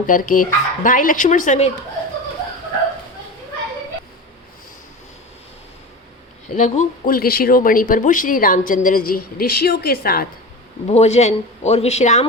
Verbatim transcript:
करके भाई लक्ष्मण समेत रघु कुल के शिरोमणि प्रभु श्री रामचंद्र जी ऋषियों के साथ भोजन और विश्राम